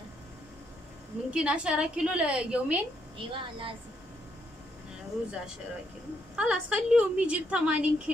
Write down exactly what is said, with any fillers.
ممكن عشرة كيلو ليومين؟ ايوه لازم. رز عشرة كيلو. خلاص خليهم يجيب ثمانين كيلو.